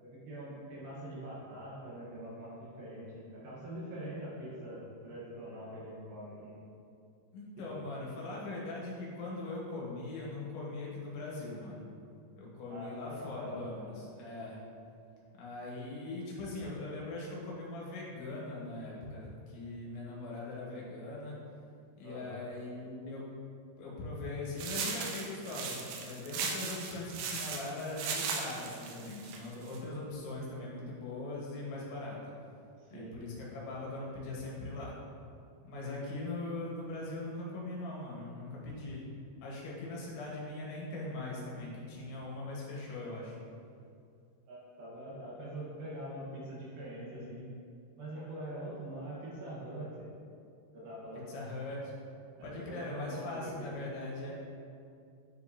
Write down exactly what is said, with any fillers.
Porque é um- tem massa de batata, né? Tem umas massas diferentes. Acaba sendo diferente da pizza tradicional que a gente come aqui. Então, Que... mano, falar a verdade é que quando eu comi, eu não comi aqui no Brasil, mano. Eu comi Ah, você lá foi fora, fora. Domino's. É. Aí, tipo assim, eu, eu lembro, acho que eu comi uma vegana na época, que minha namorada era vegana. E Aham. aí eu, eu provei assim, mas achei bem gostosa, mano. Mas dentro das opções que tinha lá era muito cara, assim, também. Tinha outras opções também muito boas e mais barata. Aí por Sim. isso que acabava que eu não pedia sempre lá. Mas aqui no, no Brasil eu nunca comi não, mano. Nunca pedi. Acho que aqui na cidade minha nem tem mais também, que tinha uma, mas fechou, eu acho. Ah, Tava, tava pensando em pegar uma pizza diferente, assim. Mas é, pô, é outro, no- a Pizza Hut, eu tava falando. Pizza Hut. É Pode tipo, crer, era é mais uma fácil, na fábrica. verdade, é.